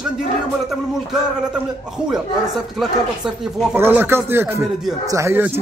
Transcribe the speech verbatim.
غندير اليوم انا تعمل مول كار انا تعمل اخويا انا صيفطك لا كارت تصيفط لي فوا راه لا كارت يكفي. تحياتي.